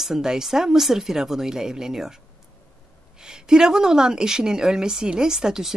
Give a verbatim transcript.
Aslında ise Mısır firavunu ile evleniyor. Firavun olan eşinin ölmesiyle statüsü